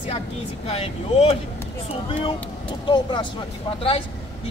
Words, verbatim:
A quinze quilômetros hoje, subiu, botou o bracinho aqui para trás.